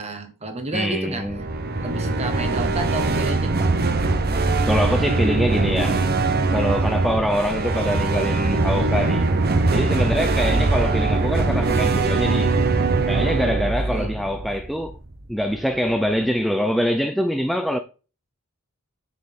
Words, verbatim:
Kalau Abang juga gitu nggak? Hmm. Lebih suka main Dota atau Mobile Legends, Bang? Kalau aku sih feelingnya gini ya. Kalau kenapa orang-orang itu pada ninggalin A O K nih? Jadi sebenarnya kayaknya kalau feeling aku kan karena aku main videonya nih. Kayaknya gara-gara kalau di A O K itu nggak bisa kayak Mobile Legends gitu loh. Kalau Mobile Legends itu minimal kalau